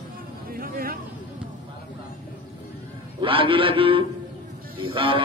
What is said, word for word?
Lagi-lagi dikawal